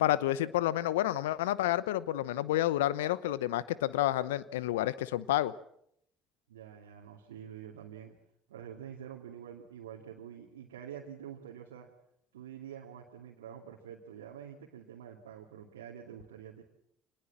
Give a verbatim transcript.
para tú decir por lo menos, bueno, no me van a pagar, pero por lo menos voy a durar menos que los demás que están trabajando en, en lugares que son pagos. Ya, ya, no, sí, yo también. Para ser sincero, opino igual, igual que tú. ¿Y, y qué área a ti te gustaría? O sea, tú dirías, oh, este es mi trabajo perfecto. Ya me dijiste que el tema del pago, pero ¿qué área te gustaría a ti?